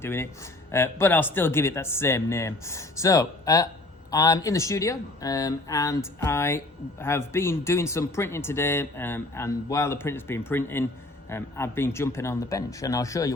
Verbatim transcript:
doing it, uh, but I'll still give it that same name. So uh, I'm in the studio, um, and I have been doing some printing today, um, and while the printer's been printing, um, I've been jumping on the bench, and I'll show you